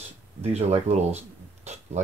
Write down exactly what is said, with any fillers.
these are like little, like